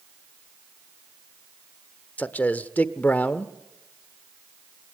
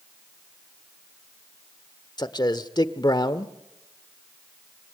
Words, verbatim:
such as Dick Brown,